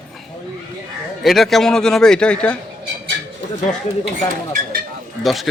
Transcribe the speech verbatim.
এটা কেমন ওজন হবে? এটা এটা দশ কেজি কম চার মণ আছে। দশ কেজি